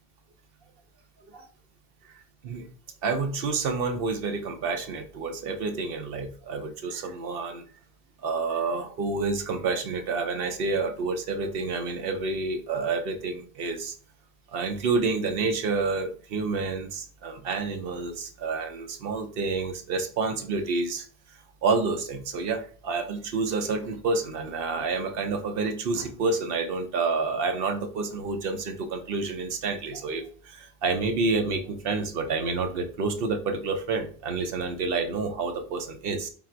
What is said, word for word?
I would choose someone who is very compassionate towards everything in life. I would choose someone uh, who is compassionate. Uh, when I say uh, towards everything, I mean every uh, everything is uh, including the nature, humans, um, animals, and small things, responsibilities, all those things. So yeah, I will choose a certain person, and uh, I am a kind of a very choosy person. I don't. Uh, I am not the person who jumps into conclusion instantly. So if I may be uh, making friends, but I may not get close to that particular friend unless and until I know how the person is.